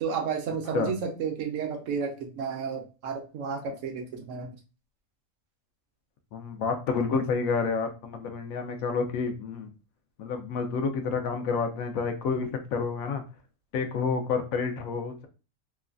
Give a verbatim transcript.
तो आप ऐसा में समझ ही सकते हो कि इंडिया का पे रेट कितना है और भारत वहाँ का पे रेट कितना है। हम बात तो बिल्कुल सही कह रहे हैं यार। तो मतलब इंडिया में कह लो कि हम्म, मतलब मजदूरों की तरह काम करवाते हैं, चाहे कोई भी सेक्टर हो, है ना, टेक हो, कॉरपोरेट हो,